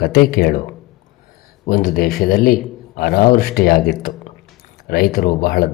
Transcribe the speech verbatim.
ಕತೆ ಕೇಳು. ಒಂದು ದೇಶದಲ್ಲಿ ಅನಾವೃಷ್ಟಿಯಾಗಿತ್ತು. ರೈತರು ಬಹಳ